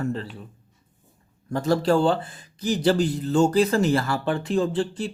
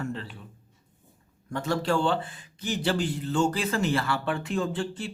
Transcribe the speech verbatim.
Hundred joule. मतलब क्या हुआ कि जब लोकेशन यहाँ पर थी ऑब्जेक्ट की